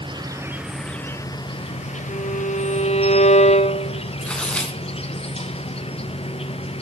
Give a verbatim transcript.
(no speech)